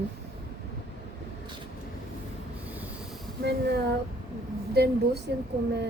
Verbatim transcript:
Men uh, den bussen kommer